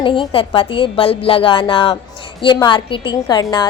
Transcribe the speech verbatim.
नहीं कर पाती है। बल्ब लगाना, ये मार्केटिंग करना,